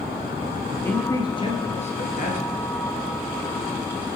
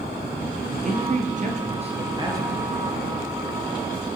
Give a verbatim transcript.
Increased gentleness of attachment.